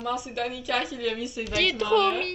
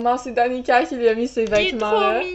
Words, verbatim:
Non, c'est Danny Kerr qui lui a mis ses vêtements. Il est trop mignon.